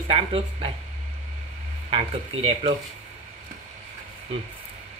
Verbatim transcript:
xám trước đây, hàng cực kỳ đẹp luôn. Ừ.